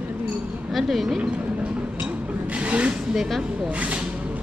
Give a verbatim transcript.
Ada ini jeans decathlon.